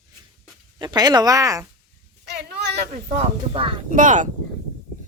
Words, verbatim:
ไผล่ะว่าแต่นวดแล้วไปฟ้องที่บ้านบ่